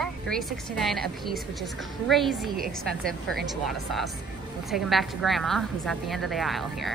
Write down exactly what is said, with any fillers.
three sixty-nine a piece, which is crazy expensive for enchilada sauce. We'll take them back to Grandma, who's at the end of the aisle here.